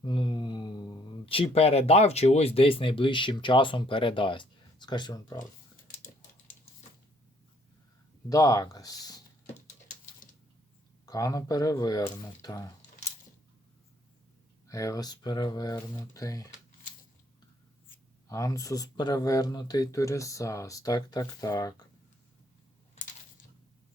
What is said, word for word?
ну, чи передав, чи ось десь найближчим часом передасть. Скажіть вам правду. Дагас. Кана перевернута. Евос перевернутий. Ансус перевернутий, Турісас. Так, так, так.